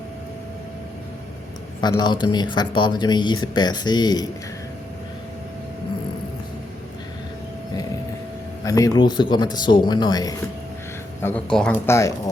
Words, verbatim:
ฟันเราจะมีฟันปลอมมันจะมียี่สิบแปดซี่อันนี้รู้สึกว่ามันจะสูงไปหน่อยแล้วก็กอข้างใต้ออก